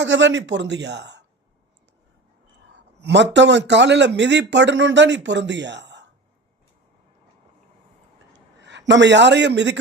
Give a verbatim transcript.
தான் நீ பிறந்தியா? மற்றவன் காலையில் மிதிப்படணும் தான் நீ பிறந்தியா? நம்ம யாரையும் மிதிக்க